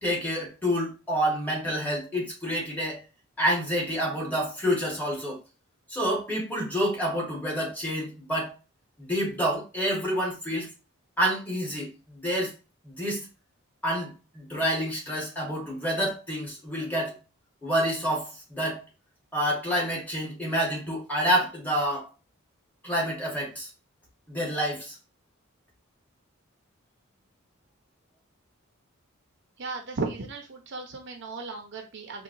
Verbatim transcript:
take a toll on mental health. It's created a anxiety about the futures also. So people joke about weather change, but deep down everyone feels uneasy. There's this undrilling stress about whether things will get worries of that uh, climate change. Imagine to adapt the climate affects their lives. Yeah, the seasonal foods also may no longer be available